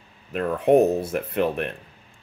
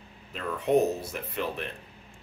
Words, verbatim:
there are holes that filled in.